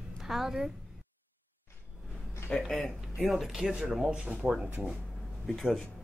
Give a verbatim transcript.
powder. And, and, you know, the kids are the most important to me because